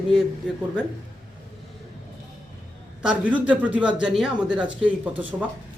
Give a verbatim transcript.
নিয়ে এ করবেন, তার বিরুদ্ধে প্রতিবাদ জানিয়ে আমাদের আজকে এই পথসভা।